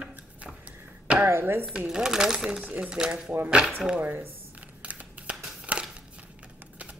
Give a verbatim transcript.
All right, let's see. What message is there for my Taurus?